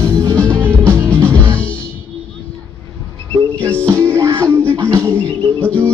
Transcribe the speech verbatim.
कैसी जिंदगी